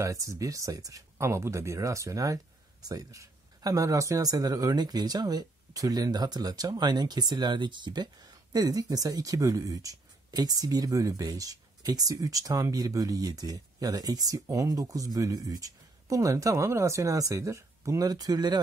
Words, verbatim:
işaretsiz bir sayıdır. Ama bu da bir rasyonel sayıdır. Hemen rasyonel sayılara örnek vereceğim ve türlerini de hatırlatacağım. Aynen kesirlerdeki gibi. Ne dedik? Mesela iki bölü üç, eksi bir bölü beş, eksi üç tam bir bölü yedi ya da eksi on dokuz bölü üç. Bunların tamamı rasyonel sayıdır. Bunları türleri